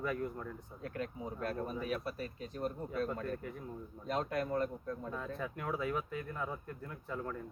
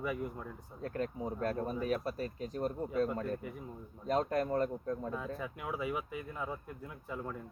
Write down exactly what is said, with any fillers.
Bag use ಮಾಡೀನಿ sir. ಎಕರೆಕ್ ಮೂರು ಬ್ಯಾಗ್ ಒಂದು ಎಪ್ಪತ್ತೈದು ಕೆಜಿ ವರೆಗೂ ಉಪಯೋಗ ಮಾಡಿ ಕೆಜಿ ಯೂಸ್ ಮಾಡಿ ಯಾವ ಟೈಮ್ ಒಳಗೆ ಉಪಯೋಗ ಮಾಡಿದ್ರೆ ಚಟ್ನಿ ಹೊಡೆದು ಐವತ್ತೈದು ದಿನ ಅರವತ್ತೈದು ದಿನಕ್ಕೆ ಚಾಲು ಮಾಡೀನಿ.